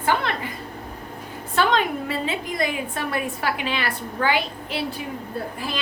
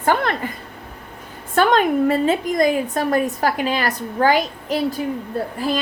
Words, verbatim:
Someone, someone manipulated somebody's fucking ass right into the hand.